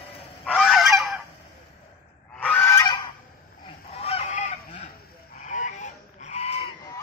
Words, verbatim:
(no speech)